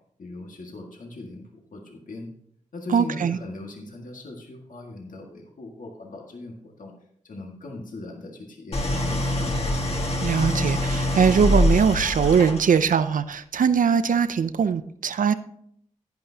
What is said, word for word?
比如学做川剧脸谱或主编。那最近也 OK，很流行参加社区花园的维护或环保志愿活动，就能更自然的去体验环境保护。了解。哎，如果没有熟人介绍哈，参加家庭共餐